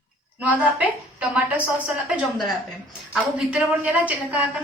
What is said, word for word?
ᱱᱚᱣᱟ ᱫᱚ ᱟᱯᱮ ᱴᱚᱢᱟᱴᱳ ᱥᱚᱥ ᱥᱟᱞᱟᱜ ᱯᱮ ᱡᱚᱢ ᱫᱟᱲᱮᱭᱟᱜᱼᱟ ᱯᱮ। ᱟᱵᱚ ᱵᱷᱤᱛᱨᱤ ᱵᱚᱱ ᱧᱮᱞᱟ ᱪᱮᱫ ᱞᱮᱠᱟ